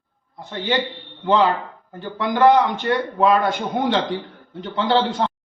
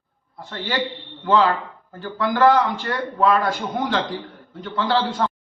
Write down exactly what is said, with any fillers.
असा एक वाढ म्हणजे पंधरा आमचे वाढ असे होऊन जातील. म्हणजे पंधरा दिवसा